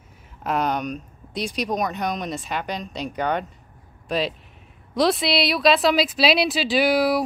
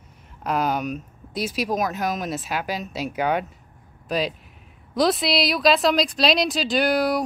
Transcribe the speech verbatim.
Um, these people weren't home when this happened, thank God. But Lucy, you got some explaining to do.